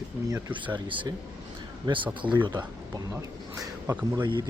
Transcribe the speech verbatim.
minyatür sergisi ve satılıyor da bunlar. Bakın burada yedi